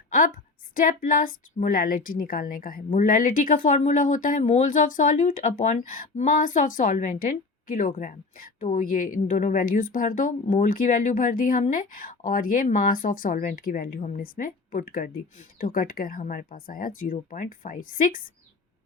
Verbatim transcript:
अब step last molality निकालने का है। मोलैलिटी का फॉर्मूला होता है moles of solute upon mass of solvent in kilogram. तो ये इन दोनों वैल्यूज़ भर दो, मोल की वैल्यू भर दी हमने और ये मास ऑफ सॉल्वेंट की वैल्यू हमने इसमें पुट कर दी। तो कट कर हमारे पास आया ज़ीरो पॉइंट फाइव सिक्स